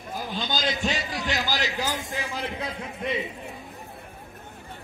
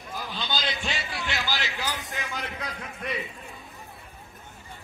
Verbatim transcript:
हमारे क्षेत्र से, हमारे गांव से, हमारे विकासखंड से